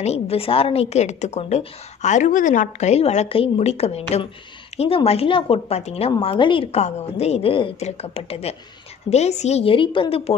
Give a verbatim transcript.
விசாரணைக்கு எடுத்துக்கொண்டு அறுபது நாட்களில் வழக்கை முடிக்க வேண்டும். இந்த மகிழா கோர்ட் பார்த்திங்கன்னா மகளிருக்காக வந்து இது திறக்கப்பட்டது. தேசிய எரிபந்து